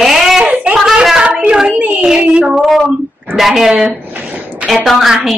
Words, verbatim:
Yes! Eh, pakasap yun eh. So, dahil etong aking